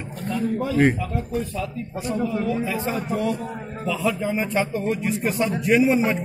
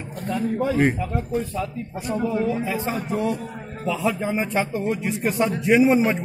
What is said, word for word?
भाई, अगर कोई साथी फंसा हुआ हो ऐसा जो बाहर जाना चाहते हो जिसके साथ जेन्युइन मजबूत